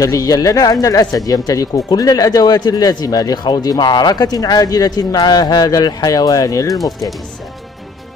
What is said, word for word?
تبين لنا أن الأسد يمتلك كل الأدوات اللازمة لخوض معركة عادلة مع هذا الحيوان المفترس.